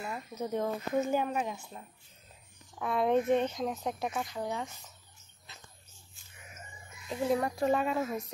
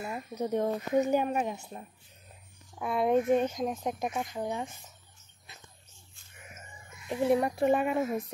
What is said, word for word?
না, যদিও ফজলি আমরা গাছ না। আর এই যে এখানে আছে একটা কাঁঠাল গাছ, এগুলি মাত্র লাগানো হয়েছে।